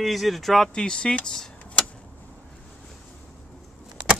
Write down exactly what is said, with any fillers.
Easy to drop these seats.